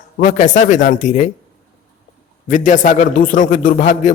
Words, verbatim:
वह कैसा वेदांती रे? विद्यासागर दूसरों के दुर्भाग्य